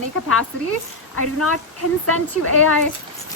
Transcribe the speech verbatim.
Capacity. I do not consent to A I